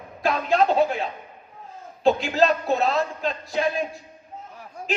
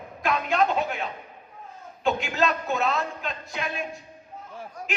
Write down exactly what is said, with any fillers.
कामयाब हो गया। तो किबला कुरान का चैलेंज